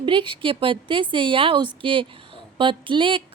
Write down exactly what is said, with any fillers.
वृक्ष के पत्ते से या उसके पतले